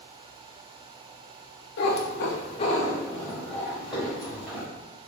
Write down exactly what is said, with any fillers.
(no speech)